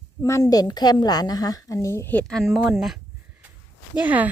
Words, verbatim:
มันเด่นเข้มหลานนะคะอันนี้เห็ดอัลมอนด์นะเนี่ยค่ะ